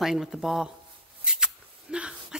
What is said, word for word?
playing with the ball. What?